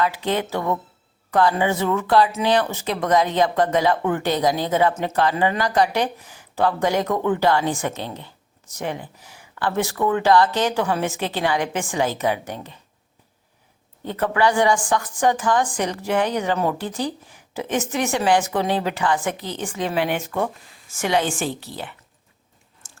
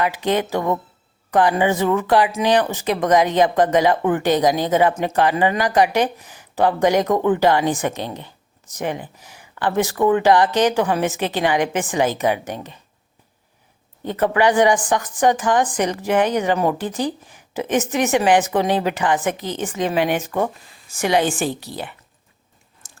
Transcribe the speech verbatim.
काट के तो वो कॉर्नर ज़रूर काटने हैं, उसके बगैर ये आपका गला उल्टेगा नहीं। अगर आपने कॉर्नर ना काटे तो आप गले को उल्टा नहीं सकेंगे। चलें, अब इसको उल्टा के तो हम इसके किनारे पे सिलाई कर देंगे। ये कपड़ा ज़रा सख्त सा था, सिल्क जो है ये ज़रा मोटी थी, तो इस तरह से मैं इसको नहीं बिठा सकी, इसलिए मैंने इसको सिलाई से ही किया है।